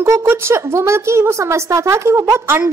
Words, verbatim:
उनको कुछ वो मतलब कि वो समझता था कि वो बहुत